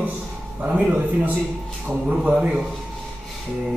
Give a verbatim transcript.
Para mí lo defino así, como un grupo de amigos. Eh,